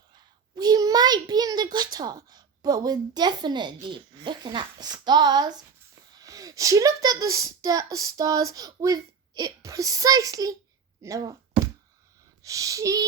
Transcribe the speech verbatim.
We might be in the gutter, but we're definitely looking at the stars. She looked at the st- stars with it precisely. Never. She